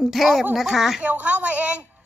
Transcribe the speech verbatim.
กรุงเทพนะคะเกี่ยวเข้ามาเอง